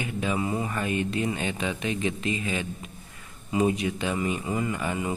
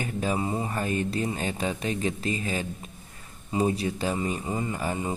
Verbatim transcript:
Damu haidin eta teh getih haid mujtamiun anu